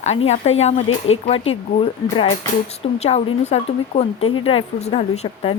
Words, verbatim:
आणि आता यामध्ये एक वाटी गूळ, ड्रायफ्रूट्स तुमच्या आवडीनुसार तुम्ही कोणतेही ड्रायफ्रूट्स घालू शकता.